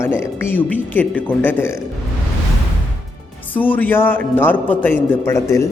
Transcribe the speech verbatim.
பியூபி கேட்டுக்கொண்டது. சூர்யா நாற்பத்தைந்து படத்தில்